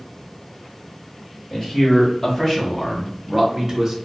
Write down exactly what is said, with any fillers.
And here a fresh alarm brought me to a